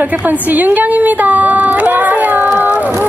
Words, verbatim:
이렇게 펀치 윤경입니다. 안녕하세요.